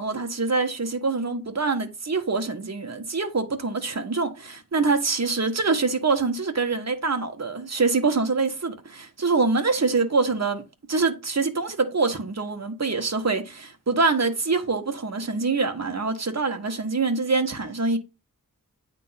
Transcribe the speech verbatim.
然后它其实在学习过程中不断的激活神经元，激活不同的权重。那它其实这个学习过程就是跟人类大脑的学习过程是类似的，就是我们在学习的过程的，就是学习东西的过程中，我们不也是会不断的激活不同的神经元嘛，然后直到两个神经元之间产生一